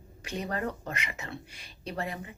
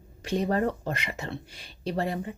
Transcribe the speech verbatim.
ফ্লেভারও অসাধারণ। এবারে আমরা